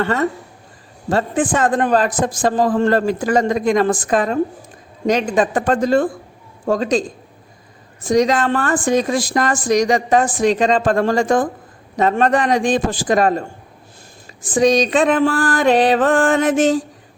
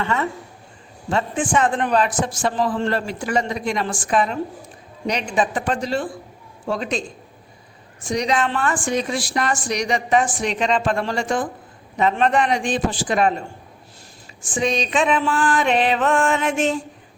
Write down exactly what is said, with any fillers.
భక్తి సాధన వాట్సాప్ సమూహంలో మిత్రులందరికీ నమస్కారం. నేటి దత్తపదులు ఒకటి. శ్రీరామ శ్రీకృష్ణ శ్రీదత్త శ్రీకర పదములతో నర్మదా నది పుష్కరాలు. శ్రీకరమారేవా నది